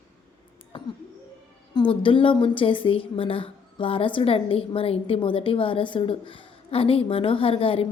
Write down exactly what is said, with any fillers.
ముద్దుల్లో ముంచేసి మన వారసుడండి, మన ఇంటి మొదటి వారసుడు అని మనోహర్ గారి